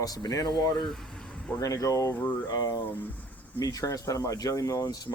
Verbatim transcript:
Some banana water. We're gonna go over um, me transplanting my jelly melons to my